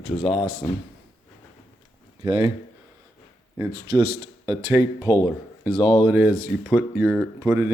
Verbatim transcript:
which is awesome. Okay, it's just a tape puller is all it is. You put your put it